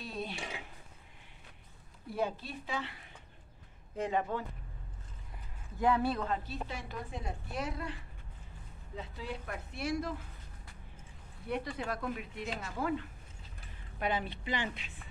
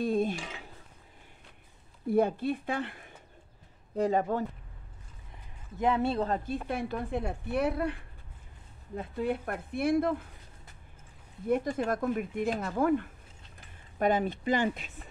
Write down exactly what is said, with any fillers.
Y, y aquí está el abono. Ya amigos, aquí está entonces la tierra. La estoy esparciendo. Y esto se va a convertir en abono para mis plantas.